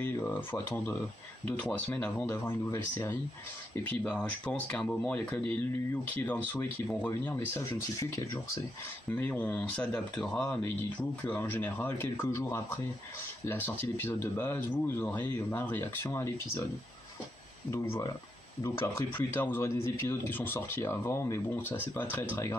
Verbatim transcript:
il euh, faut attendre deux trois semaines avant d'avoir une nouvelle série. Et puis bah je pense qu'à un moment il y a quand même des Yuki Lansue qui vont revenir, mais ça je ne sais plus quel jour c'est. Mais on s'adaptera, mais dites-vous qu'en général quelques jours après la sortie de l'épisode de base, vous aurez ma réaction à l'épisode. Donc voilà. Donc après plus tard vous aurez des épisodes qui sont sortis avant, mais bon ça c'est pas très très grave.